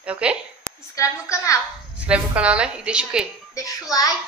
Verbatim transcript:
É o quê? Inscreve no canal. Inscreve no canal, né? E deixa o quê? Deixa o like.